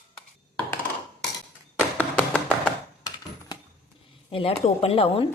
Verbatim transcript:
याला टोपण लावून